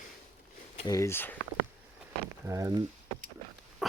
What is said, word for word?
is um,